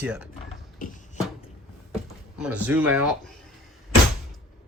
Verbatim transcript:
tip. I'm gonna zoom out